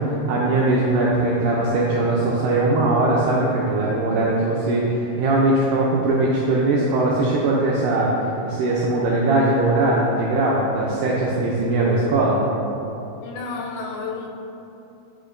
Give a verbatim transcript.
A minha mesmo na época entrava às sete horas, só saía uma hora, sabe, Camila? Era um horário que você realmente ficava comprometido ali na escola. Você chegou a ter essa, esse- essa modalidade no horário de grau, das sete às quinze e meia na escola?